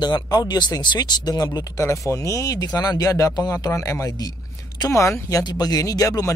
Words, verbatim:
dengan audio string switch dengan Bluetooth teleponi, di kanan dia ada pengaturan M I D. Cuman yang tipe G ini dia belum ada